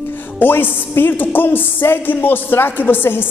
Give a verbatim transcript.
O Espírito consegue mostrar que você recebeu